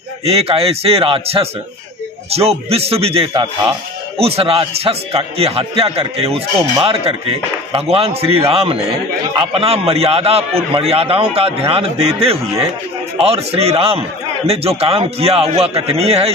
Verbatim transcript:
एक ऐसे राक्षस जो विश्व विजेता था, उस राक्षस का की हत्या करके, उसको मार करके भगवान श्री राम ने अपना मर्यादा मर्यादाओं का ध्यान देते हुए और श्री राम ने जो काम किया वह कथनीय है।